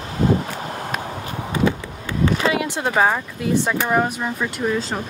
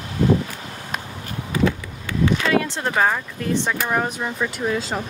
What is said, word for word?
Heading into the back, the second row is room for two additional